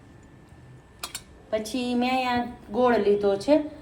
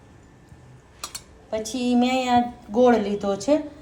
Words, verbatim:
પછી મેં અહીંયા ગોળ લીધો છે,